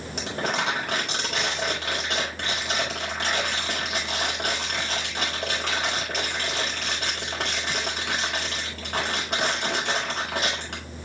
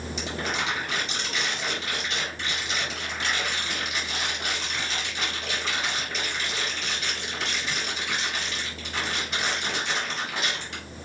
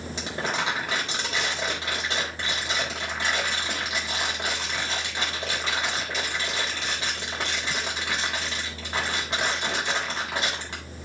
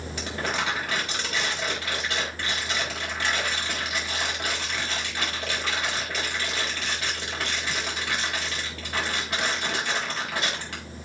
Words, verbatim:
(no speech)